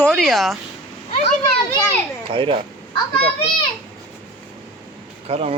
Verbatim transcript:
Zor ya. Kayra. Karan